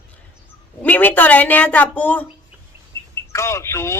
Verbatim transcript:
มีมีตัวไหนแน่จ้ะปูเก้าศู